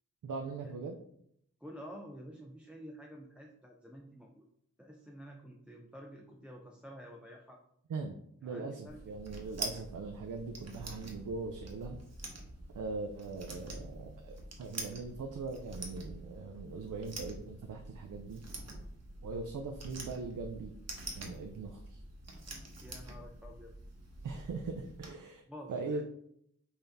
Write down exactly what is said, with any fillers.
ضاع منك بجد؟ كل اه يا باشا، مفيش اي حاجه من حياتي بتاعت زمان دي موجوده. تحس ان انا كنت متارجت، كنت يا بكسرها يا بضيعها. عندي فاهم. للأسف يعني، للأسف أنا الحاجات دي كلها عندي جوه شايلها. آه، آه، من فترة يعني، آه، من أسبوعين تقريبا فتحت الحاجات دي، ويصادف مين بقى اللي جنبي؟ يعني ابن أختي. يا نهارك ابيض. باظت. فإيه،